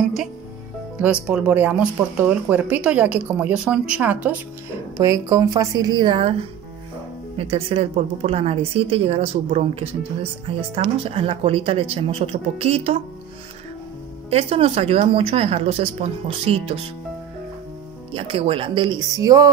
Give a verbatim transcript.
Lo espolvoreamos por todo el cuerpito, ya que como ellos son chatos, pueden con facilidad meterse el polvo por la naricita y llegar a sus bronquios. Entonces ahí estamos. En la colita le echemos otro poquito. Esto nos ayuda mucho a dejarlos esponjositos y a que huelan delicioso.